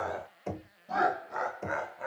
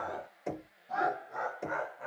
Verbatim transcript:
(no speech)